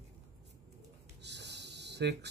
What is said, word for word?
six